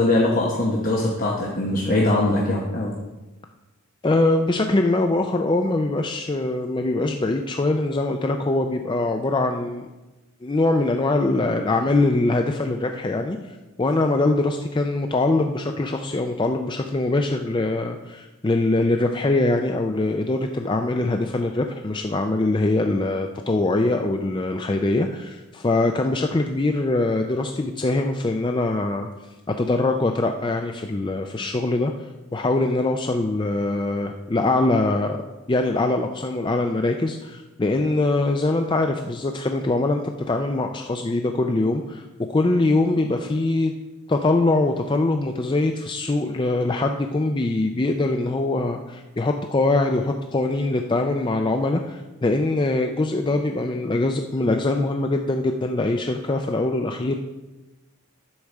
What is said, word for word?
ليه علاقة أصلا بالدراسة بتاعتك، مش بعيدة عنك يعني أوي. أه بشكل ما او باخر اه ما بيبقاش ما بيبقاش بعيد شويه، لان زي ما قلت لك هو بيبقى عباره عن نوع من انواع ال- الاعمال الهادفه للربح يعني. وانا مجال دراستي كان متعلق بشكل شخصي او متعلق بشكل مباشر ل... لل... للربحيه يعني، او لاداره الاعمال الهادفه للربح، مش الاعمال اللي هي التطوعيه او ال- الخيريه. فكان بشكل كبير آه، دراستي بتساهم في ان انا اتدرج واترقى يعني في ال- في الشغل ده، واحاول ان انا اوصل آه، لاعلى يعني لاعلى الاقسام والاعلى المراكز. لان زي ما انت عارف بالذات في خدمه العملاء انت بتتعامل مع اشخاص جديده كل يوم، وكل يوم بيبقى فيه تطلع وتطلب متزايد في السوق ل- لحد يكون بي بيقدر ان هو يحط قواعد ويحط قوانين للتعامل مع العملاء. لان الجزء ده بيبقى من الاجزاء من الاجزاء المهمه جدا جدا لاي شركه في الاول والاخير.